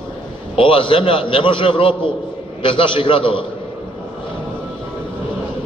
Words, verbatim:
Ova zemlja ne može Evropu bez naših gradova.